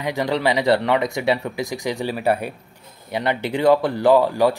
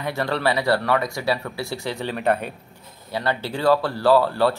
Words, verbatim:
है general manager not exceed than fifty six age limit आहे. यांना डिग्री ऑफ लॉ लॉ